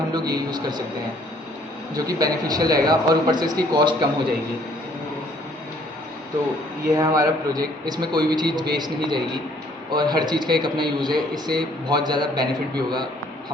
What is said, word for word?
हम लोग ये यूज़ कर सकते हैं, जो कि बेनिफिशियल रहेगा और ऊपर से इसकी कॉस्ट कम हो जाएगी। तो ये है हमारा प्रोजेक्ट। इसमें कोई भी चीज़ वेस्ट नहीं जाएगी और हर चीज़ का एक अपना यूज़ है। इससे बहुत ज़्यादा बेनिफिट भी होगा।